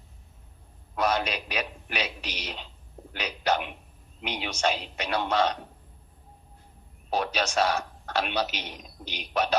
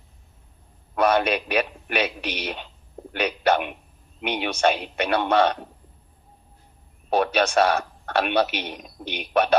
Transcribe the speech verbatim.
ว่าเลขเด็ดเลขดีเลขดังมีอยู่ใส่ไปนำมาโปรดอย่าสาหันมาที่ดีกว่า